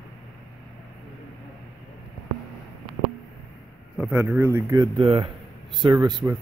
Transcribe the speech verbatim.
I've had really good uh, service with